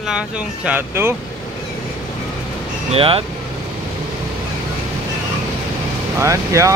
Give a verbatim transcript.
Langsung jatuh. Lihat. Kan dia